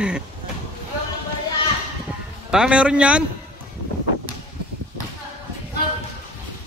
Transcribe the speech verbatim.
Ta, meron yan?